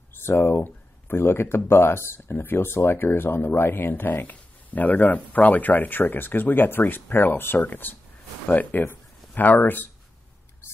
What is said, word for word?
So if we look at the bus and the fuel selector is on the right-hand tank. Now they're going to probably try to trick us because we got three parallel circuits. But if power is